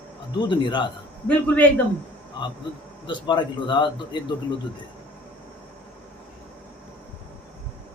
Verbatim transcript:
दूध नहीं रहा था बिल्कुल भी एकदम। आप दस बारह किलो था, एक दो किलो दूध है।